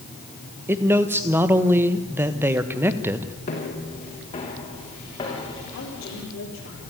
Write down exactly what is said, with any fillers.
It notes not only that they are connected,